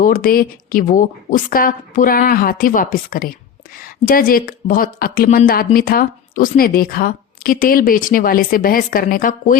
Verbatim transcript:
जोर दे कि वो उसका पुराना हाथी वापस करे। जज एक बहुत अक्लमंद आदमी था। उसने देखा कि तेल बेचने वाले से बहस करने का कोई